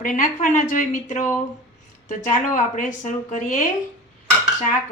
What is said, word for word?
આપણે નાખવાના જોઈએ મિત્રો. તો ચાલો આપણે શરૂ કરીએ શાક.